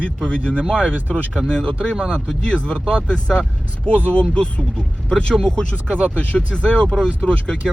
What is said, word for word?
відповіді немає, відстрочка не отримана, тоді звертатися з позовом до суду. Причому хочу сказати, що ці заяви про відстрочку, які